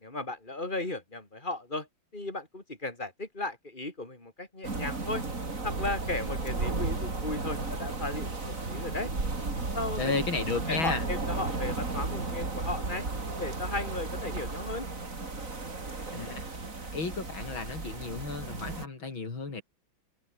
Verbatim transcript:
Nếu mà bạn lỡ gây hiểu nhầm với họ rồi, thì bạn cũng chỉ cần giải thích lại cái ý của mình một cách nhẹ nhàng thôi, hoặc là kể một cái gì ví dụ vui thôi là đã xoa dịu không khí rồi đấy. Sau Ê, cái này được hãy hỏi nha. thêm cho họ về văn hóa vùng miền của họ này, để cho hai người có thể hiểu nhau hơn. À, ý của bạn là nói chuyện nhiều hơn, rồi hỏi thăm ta nhiều hơn nè.